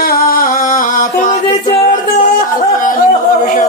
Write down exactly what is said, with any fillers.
छोड़ दो।